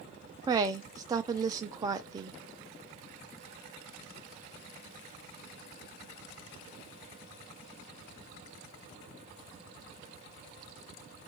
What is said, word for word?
Pray, stop and listen quietly.